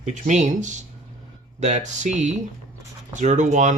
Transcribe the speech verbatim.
which means that C zero to one